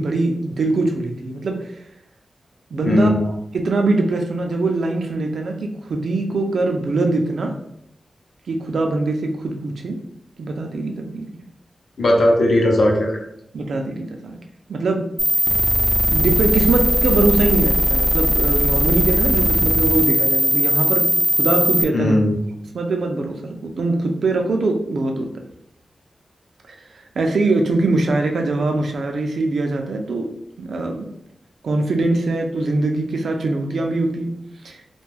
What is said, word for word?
बड़ी दिल को छू लेती है। मतलब बंदा इतना भी डिप्रेस्ड होना, जब वो लाइन सुन लेता है ना कि खुदी को कर बुलंद इतना कि खुदा बंदे से खुद पूछे कि बता तेरी तकदीर क्या है, बता तेरी रजा क्या है, बता तेरी रजा क्या है। मतलब किस्मत का भरोसा ही नहीं रहता है। मतलब नॉर्मली कहते हैं ना जो किस्मत में वो देखा जाए, तो यहाँ पर खुदा खुद कहता है किस्मत पे मत भरोसा रखो, तुम खुद पे रखो तो बहुत होता है। ऐसे ही चूँकि मुशायरे का जवाब मुशायरे से ही दिया जाता है, तो कॉन्फिडेंस है तो ज़िंदगी के साथ चुनौतियाँ भी होती हैं।